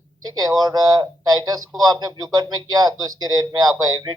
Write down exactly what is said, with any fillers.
ठीक है। और टाइटस को आपने ब्लू कट में किया तो इसके रेट में आपका एवरी